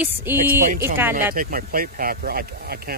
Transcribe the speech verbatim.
explain to them when I take my plate packer, I, I can't